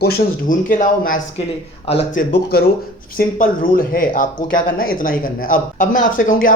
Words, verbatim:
Questions ढूंढ के लाओ, मैथ्स के लिए अलग से बुक करो। सिंपल रूल है, आपको क्या करना है, इतना ही करना है। अब अब मैं आपसे कहूँ कि आप